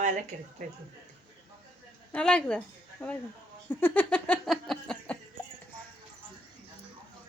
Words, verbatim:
நல்லா இருக்குதா? நல்லா இருக்குதா?